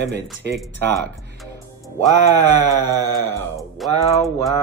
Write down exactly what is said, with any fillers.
and TikTok. Wow, wow, wow.